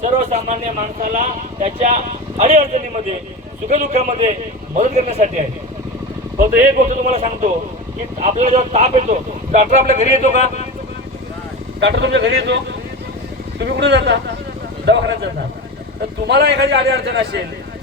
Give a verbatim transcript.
सर्वसामान्य माणसाला त्याच्या अडीअडचणीमध्ये सुखदुःखामध्ये मदत करण्यासाठी आहे. फक्त एक गोष्ट तुम्हाला सांगतो की आपल्याला जेव्हा ताप येतो डॉक्टर आपल्या घरी येतो का? डॉक्टर तुमच्या घरी येतो? तुम्ही कुठे जाता? दवाखान्यात जाता. तर तुम्हाला एखादी अडीअडचण असेल